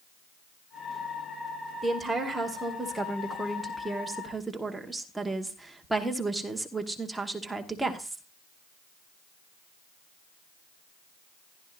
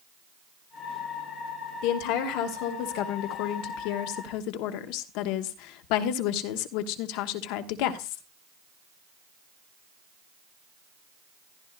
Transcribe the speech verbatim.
The entire household was governed according to Pierre's supposed orders, that is, by his wishes, which Natasha tried to guess.